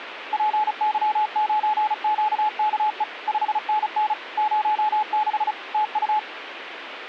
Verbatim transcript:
(no speech)